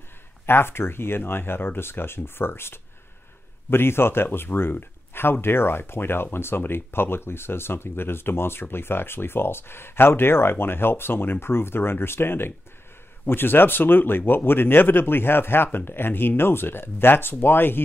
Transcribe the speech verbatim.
after he and I had our discussion first. But he thought that was rude. How dare I point out when somebody publicly says something that is demonstrably factually false? How dare I want to help someone improve their understanding? Which is absolutely what would inevitably have happened, and he knows it. That's why he